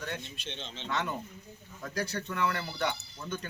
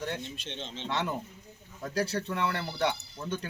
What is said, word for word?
ನಾನು ಅಧ್ಯಕ್ಷ ಚುನಾವಣೆ ಮುಗ್ದ ಒಂದು